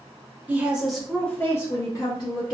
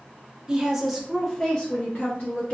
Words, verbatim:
He has a squirrel face when you come to look